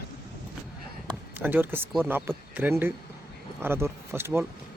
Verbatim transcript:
அஞ்சு ஓவருக்கு ஸ்கோர் நாற்பத்தி ரெண்டு. ஆறாவது ஓவர் ஃபர்ஸ்ட் பால்